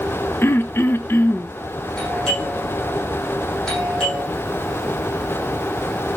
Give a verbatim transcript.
(no speech)